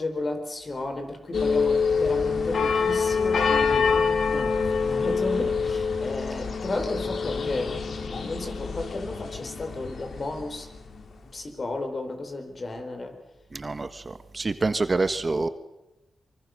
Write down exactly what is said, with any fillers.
agevolazione, per cui pagavo veramente pochissimo. Eh, tra l'altro il fatto che, non so, qualche anno fa c'è stato il bonus psicologo, una cosa del genere. Non lo so. Sì, penso che adesso